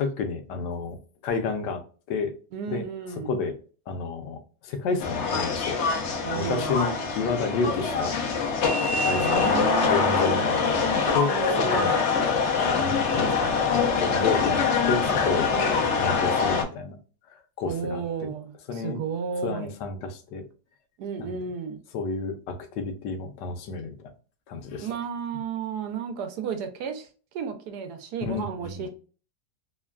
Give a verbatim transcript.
近くにあの海岸があって、でそこであの世界遺産があるんですよ。昔の岩が隆起した世界遺産があって、みたいなコースがあって、それにツアーに参加して、そういうアクティビティも楽しめるみたいな感じです。まあなんかすごい、じゃあ景色も綺麗だし、ご飯も美味しい